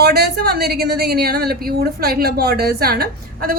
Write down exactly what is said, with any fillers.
Borders വന്നിരിക്കുന്നത് ഇങ്ങനെയാണ്, നല്ല ബ്യൂട്ടിഫുൾ ആയിട്ടുള്ള ബോർഡേഴ്സ് ആണ്. അതുപോലെ